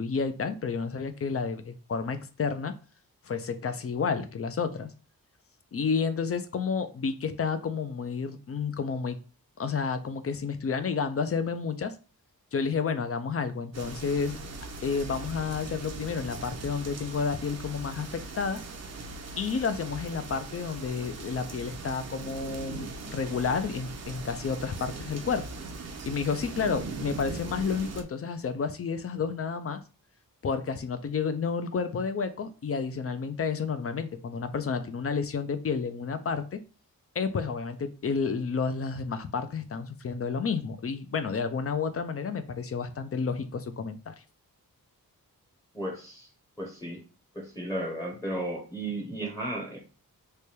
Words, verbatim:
y tal, pero yo no sabía que la de forma externa fuese casi igual que las otras. Y entonces como vi que estaba como muy, mm, como muy, o sea, como que si me estuviera negando a hacerme muchas, yo le dije, bueno, hagamos algo. Entonces eh, vamos a hacerlo primero en la parte donde tengo la piel como más afectada y lo hacemos en la parte donde la piel está como regular en, en casi otras partes del cuerpo. Y me dijo, sí, claro, me parece más lógico entonces hacerlo así de esas dos nada más, porque así no te llega no, el cuerpo de hueco. Y adicionalmente a eso, normalmente cuando una persona tiene una lesión de piel en una parte, eh, pues obviamente el, los, las demás partes están sufriendo de lo mismo. Y bueno, de alguna u otra manera me pareció bastante lógico su comentario. Pues, pues sí, pues sí, la verdad, pero y, y ajá,